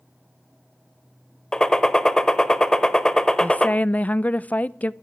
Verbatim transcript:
They say, and they hunger to fight, give